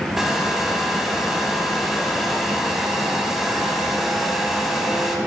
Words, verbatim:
(no speech)